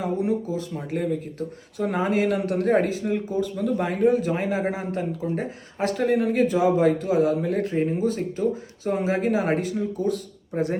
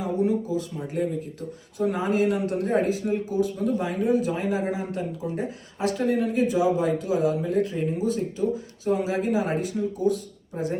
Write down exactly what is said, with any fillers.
ನಾವು course ಮಾಡಲೇಬೇಕಿತ್ತು. So ನಾನು ಏನಂತಂದರೆ ಅಡಿಷ್ನಲ್ ಕೋರ್ಸ್ ಬಂದು ಬ್ಯಾಂಗ್ಳೂರಲ್ಲಿ ಜಾಯ್ನ್ ಆಗೋಣ ಅಂತ ಅಂದ್ಕೊಂಡೆ. ಅಷ್ಟರಲ್ಲಿ ನನಗೆ ಜಾಬ್ ಆಯಿತು, ಅದಾದಮೇಲೆ ಟ್ರೈನಿಂಗು ಸಿಕ್ತು. ಸೊ ಹಂಗಾಗಿ ನಾನು ಅಡಿಷ್ನಲ್ ಕೋರ್ಸ್ ಪ್ರೆಸೆಂಟ್